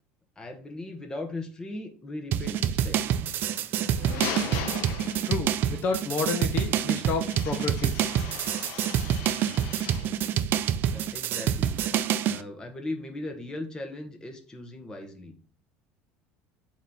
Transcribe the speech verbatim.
I believe without history, we repeat mistakes. True, without modernity, we stop progressing. Yeah, exactly. Uh, I believe maybe the real challenge is choosing wisely.